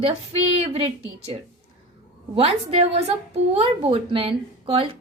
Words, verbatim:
their favorite teacher. Once there was a poor boatman called